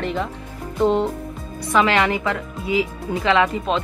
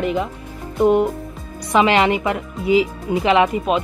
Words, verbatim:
पड़ेगा, तो समय आने पर ये निकल आती पौधे।